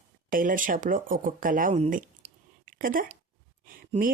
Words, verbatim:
Tailor షాప్లో ఒక్కొక్కలా ఉంది కదా. మీ